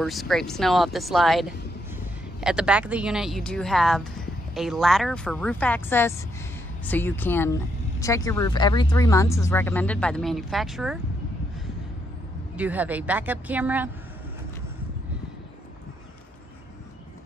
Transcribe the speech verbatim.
or scrape snow off the slide. At the back of the unit, you do have a ladder for roof access, so you can check your roof every three months as recommended by the manufacturer. You do have a backup camera.